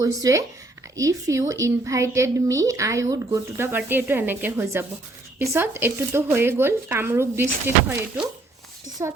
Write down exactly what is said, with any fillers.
কৈছোৱে if U invited me I would go to the party এইটো এনেকৈ হৈ যাব পিছত এইটোতো হৈয়ে গ'ল কামৰূপ ডিষ্ট্ৰিক্ট হয় এইটো পিছত